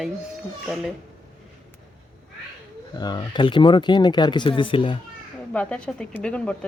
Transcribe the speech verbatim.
তাহলে কালকে মোরো কি নাকি আর কিছু দিছিলা? ভাতের সাথে একটু বেগুন ভর্তা